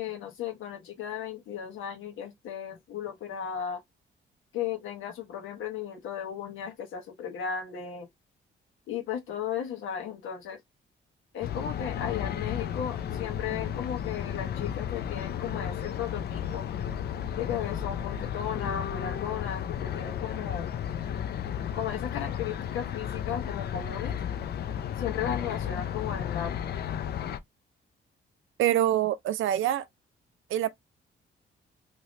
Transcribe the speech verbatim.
que, no sé, con una chica de veintidós años ya esté full operada, que tenga su propio emprendimiento de uñas, que sea súper grande y pues todo eso, ¿sabes? Entonces, es como que allá en México siempre ven como que las chicas que tienen como ese prototipo de que son muy tetonas, muy largonas, que tienen como, como esas características físicas como comunes, siempre las relacionan como al lado. Pero, o sea, ella, el